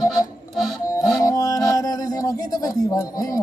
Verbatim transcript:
Un decimos quinto festival.